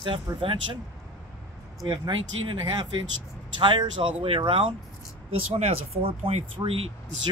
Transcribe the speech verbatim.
percent prevention. We have nineteen and a half inch tires all the way around. This one has a four point three zero